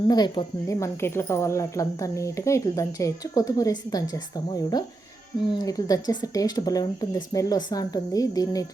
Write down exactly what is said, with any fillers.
సన్నగా అయిపోతుంది. మనకి ఎట్లా కావాలో అట్లా అంతా నీట్గా ఇట్లా దంచేయచ్చు. కొత్తిమీర వేసి దంచేస్తాము. ఇప్పుడు ఇట్లా దంచేస్తే టేస్ట్ భలే ఉంటుంది, స్మెల్ వస్తూ ఉంటుంది. దీన్ని